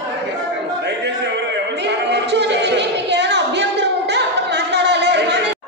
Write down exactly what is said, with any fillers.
దయచేసి ఎవరు ఎవరు మీకు ఏమైనా అభ్యంతరం ఉంటే అక్కడ మాట్లాడాలి.